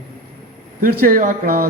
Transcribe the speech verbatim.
തീർച്ചയായും ആ ക്ലാസ്